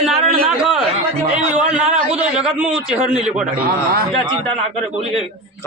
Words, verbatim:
નારણ નાખ એવી ઓળ નારા કૂદો જગતમાં હું ચહેરની લીકોડા ચિંતા ના કરે બોલી